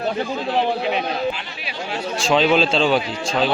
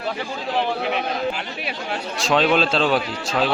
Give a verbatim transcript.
ছয় বলে তেরো বাকি ছয়